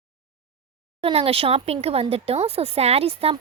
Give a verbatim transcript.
So நாங்கள் ஷாப்பிங்க்கு வந்துட்டோம். So saris தான்